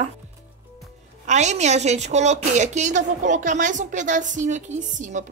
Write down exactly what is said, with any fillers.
Aí, minha gente, coloquei aqui, ainda vou colocar mais um pedacinho aqui em cima,